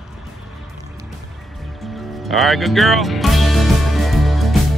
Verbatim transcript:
All right, good girl.